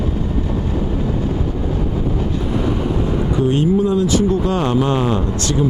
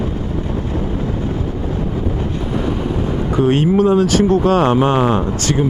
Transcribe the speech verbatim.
그 입문하는 친구가 아마 지금